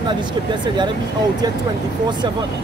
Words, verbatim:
Now the script said you gotta be out here twenty-four seven.